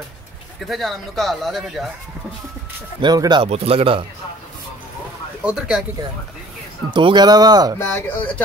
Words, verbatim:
किथे जाना मैनू घर ला दे फिर जा मैं हुण कढ़ा बोतल कढ़ा उधर कह के क्या तू कह रहा वा मैं